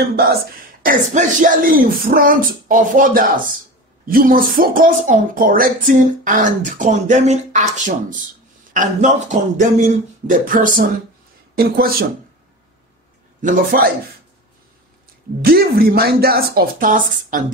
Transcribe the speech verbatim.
members, especially in front of others. You must focus on correcting and condemning actions and not condemning the person in question. Number five, give reminders of tasks and